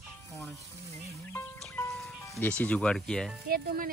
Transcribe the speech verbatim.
देसी जुगाड़ किया है ये तो मैंने